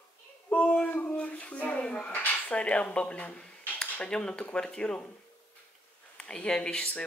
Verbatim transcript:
Ой, господи. Сорян, блин. Пойдем на ту квартиру. Я вещи свои